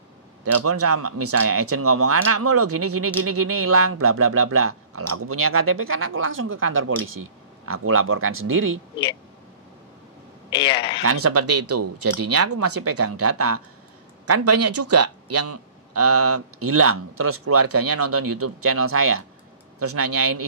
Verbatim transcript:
Telepon sama misalnya agent ngomong anakmu lo gini gini gini gini hilang bla bla bla bla. Kalau aku punya K T P kan aku langsung ke kantor polisi. Aku laporkan sendiri. Iya. Iya. Kan seperti itu. Jadinya aku masih pegang data. Kan banyak juga yang uh, hilang terus keluarganya nonton YouTube channel saya. Terus nanyain